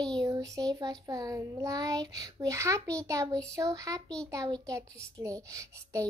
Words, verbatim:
You save us from life. We're happy that we're so happy that we get to stay. stay